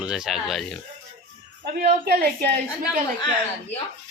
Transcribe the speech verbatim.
શાકભાજી अभी वो क्या लेके आए इसमें क्या लेके आए